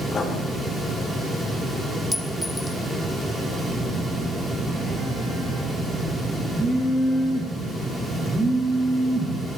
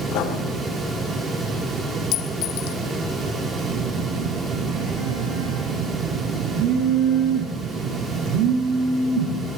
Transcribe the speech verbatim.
(no speech)